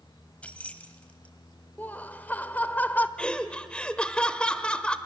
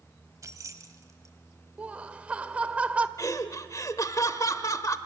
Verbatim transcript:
(no speech)